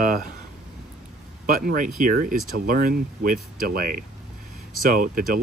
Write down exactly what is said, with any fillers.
Uh, button right here is to learn with delay. So the delay